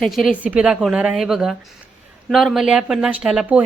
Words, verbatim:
त्याची रेसिपी दाखवणार आहे बघा. नॉर्मली आपण नाश्त्याला पोहे